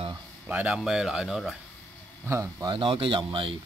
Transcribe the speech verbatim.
lại đam mê lại nữa rồi. Phải nói cái dòng này